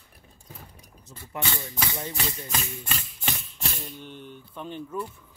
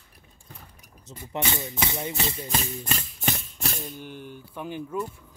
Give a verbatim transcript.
ocupando el plywood, el, el tongue and groove.